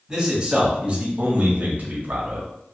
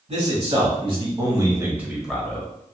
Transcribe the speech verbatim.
This itself is the only thing to be proud of.